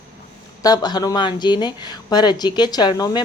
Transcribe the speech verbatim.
तब हनुमान जी ने भरत जी के चरणों में